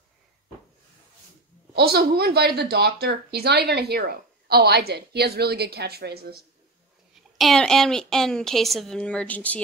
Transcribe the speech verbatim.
Also, who invited the doctor? He's not even a hero. Oh, I did. He has really good catchphrases. And and we, in case of an emergency,